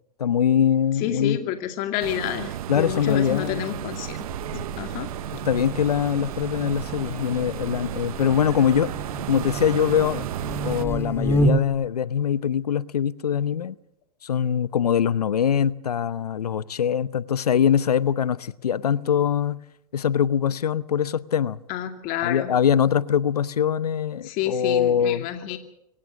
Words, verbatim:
Está muy, Sí, sí, muy porque son realidades que claro, son muchas veces no realidades. tenemos conciencia. Ajá. Está bien que la, las traten en la serie. Viene adelante. Pero bueno, como yo, como te decía, yo veo, o la mayoría de, de anime y películas que he visto de anime son como de los noventa los ochenta, entonces ahí en esa época no existía tanto esa preocupación por esos temas. Ah, Había, claro. habían otras preocupaciones Sí, sí, me o, imagino.